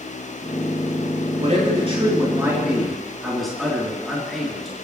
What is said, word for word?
Whatever the true one might be, I was utterly unable to